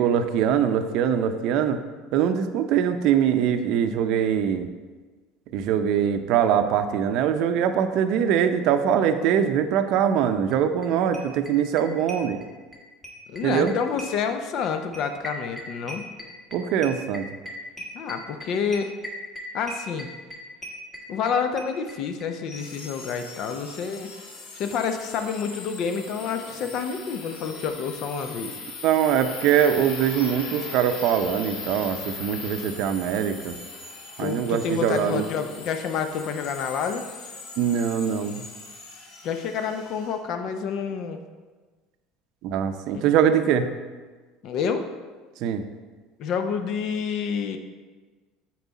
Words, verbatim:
O Luckiano, Luckiano, Luckiano. Eu não disputei no time e, e joguei e joguei pra lá a partida, né? Eu joguei a partida direita e tal. Eu falei, Tejo, vem pra cá, mano. Joga com nós, tu tem que iniciar o bonde. Não, então você é um santo praticamente, não? Por que um santo? Ah, porque assim, o Valorant é meio difícil, né? Se, de se jogar e tal. Você, você parece que sabe muito do game, então eu acho que você tá mentindo quando falou que jogou só uma vez. Não, é porque eu vejo muitos caras falando e tal, assisto muito V C T América. Mas não gosto de jogar. De, já chamaram tu pra jogar na Lasa? Não, não. Já chegaram a me convocar, mas eu não. Ah, sim. Tu joga de quê? Eu? Sim. Jogo de.